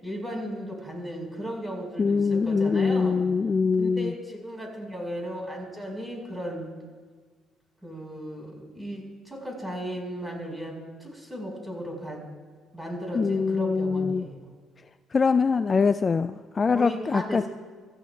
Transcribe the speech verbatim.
일반인도 받는 그런 경우들도 음, 있을 거잖아요. 음, 근데 지금 같은 경우에는 완전히 그런 그 이 청각 장애인만을 위한 특수 목적으로 가, 만들어진 음, 그런 병원이에요. 그러면 알겠어요. 아까, 아까